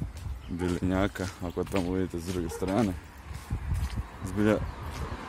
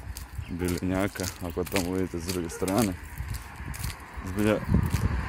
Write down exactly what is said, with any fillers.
bilinjaka, ako tamo vidite s druge strane. Zbilja